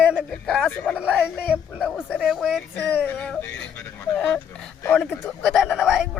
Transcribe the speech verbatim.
எனக்கு காசு பண்ணலாம் இல்லை, என் பிள்ளை உசரே போயிடுச்சு. உனக்கு தூக்கு தண்டனை வாங்கி